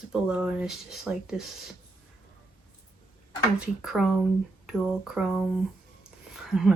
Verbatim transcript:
below, and it's just like this multi-chrome, dual chrome, I don't know.